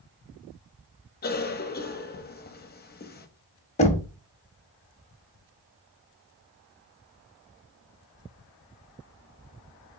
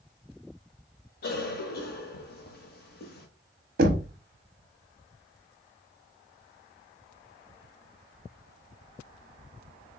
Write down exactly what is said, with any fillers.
(no speech)